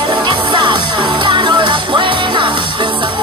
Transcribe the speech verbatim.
(no speech)